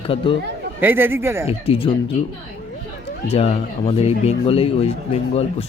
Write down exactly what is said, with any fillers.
বিখ্যাত একটি জন্তু যা আমাদের এই বেঙ্গলেই, ওয়েস্ট বেঙ্গল,